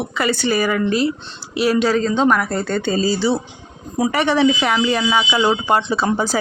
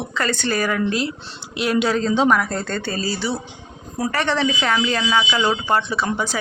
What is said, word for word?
కలిసి లేరండి. ఏం జరిగిందో మనకైతే తెలీదు. ఉంటాయి కదండి ఫ్యామిలీ అన్నాక లోటుపాట్లు కంపల్సరీ